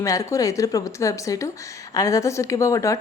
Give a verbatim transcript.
ఈ మేరకు రైతుల ప్రభుత్వ వెబ్సైటు అన్నదాత సుఖీభవ డాట్